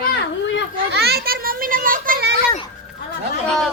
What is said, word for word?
હું તાર મમ્મી ને મોકલ હાલો.